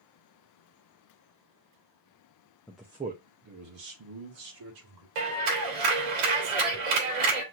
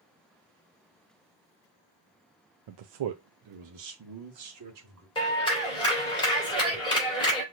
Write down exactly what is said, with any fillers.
At the foot, there was a smooth stretch of grass.